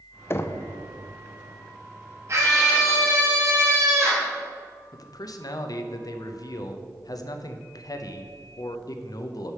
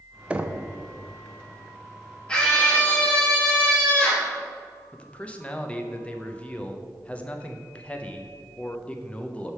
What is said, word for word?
But the personality that they reveal has nothing petty or ignoble